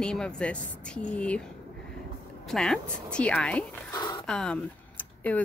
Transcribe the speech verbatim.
name of this tea plant, T I. Um,